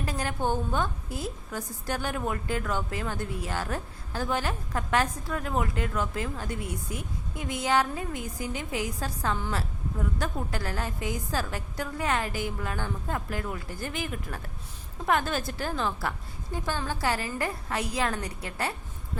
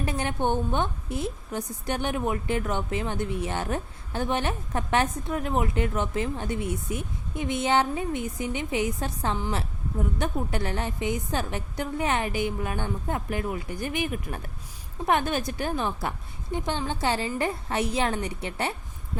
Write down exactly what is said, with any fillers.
ഇങ്ങനെ പോകുമ്പോൾ ഈ റെസിസ്റ്ററിൽ ഒരു വോൾട്ടേജ് ഡ്രോപ്പ് ചെയ്യും, അത് വി ആർ. അതുപോലെ കപ്പാസിറ്റർ ഒരു വോൾട്ടേജ് ഡ്രോപ്പ് ചെയ്യും, അത് വി സി. ഈ വി ആറിൻ്റെയും വി സിൻ്റെയും ഫേസർ സമ്മ്, വെറുതെ കൂട്ടലല്ല, ഫേസർ വെക്ടറിൽ ആഡ് ചെയ്യുമ്പോഴാണ് നമുക്ക് അപ്ലൈഡ് വോൾട്ടേജ് വി കിട്ടുന്നത്. അപ്പോൾ അത് വെച്ചിട്ട് നോക്കാം. ഇനിയിപ്പോൾ നമ്മൾ കറണ്ട് ഐ ആണെന്നിരിക്കട്ടെ,